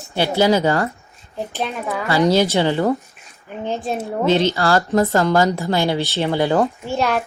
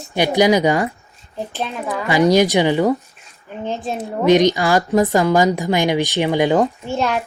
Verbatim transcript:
ఎట్లనగా ఎట్లనగా అన్యజనులు అన్యజనులు వీరి ఆత్మ సంబంధమైన విషయములలో వీరి